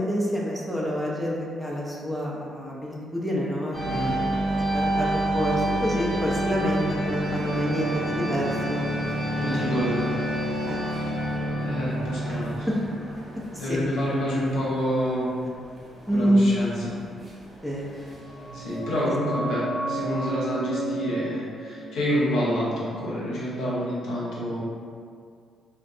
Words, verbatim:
Insieme solo a gente che ha la sua abitudine, no, di fare corsi così, poi si lamenta che non fanno mai niente di diverso. Eh, Toscana. Sì. Dovrebbe fare immagino un po' con la coscienza. Sì. Sì, però comunque vabbè, se uno se la sa gestire, cioè io non vado tanto a correre, ci andavo ogni tanto